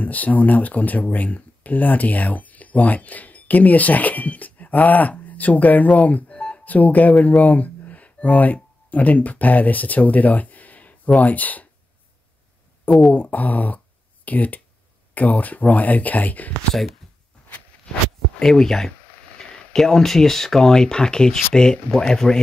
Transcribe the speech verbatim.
So now it's gone to a ring. Bloody hell. Right, give me a second. Ah, it's all going wrong. It's all going wrong. Right, I didn't prepare this at all, did I? Right. Oh, oh, good God. Right, okay. So, here we go. Get onto your Sky package bit, whatever it is.